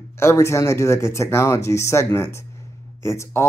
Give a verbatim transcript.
every time they do like a technology segment, it's all